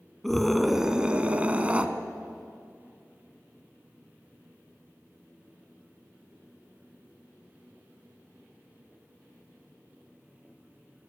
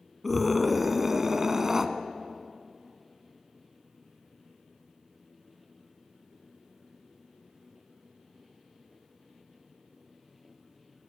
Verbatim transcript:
(no speech)